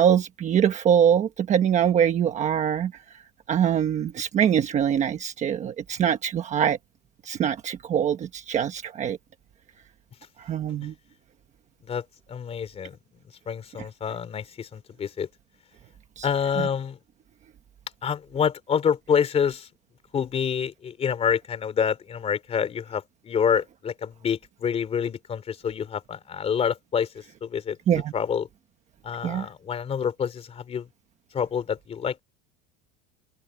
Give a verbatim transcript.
smells beautiful depending on where you are. Um, spring is really nice too. It's not too hot, it's not too cold, it's just right. Um, That's amazing. Spring sounds a nice season to visit. yeah. Um, and what other places could be i- in America? I know that in America you have you're like a big, really, really big country, so you have a, a lot of places to visit to Yeah. travel. Yeah. Uh, what another places have you traveled that you like?